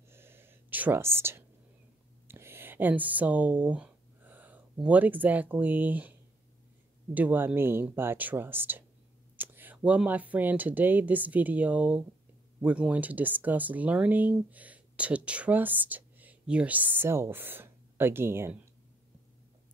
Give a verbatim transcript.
trust. And so what exactly do I mean by trust? Well, my friend, today, this video, we're going to discuss learning to trust yourself again.